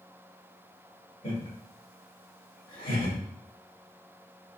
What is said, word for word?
(no speech)